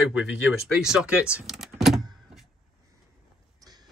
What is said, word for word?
with your U S B socket.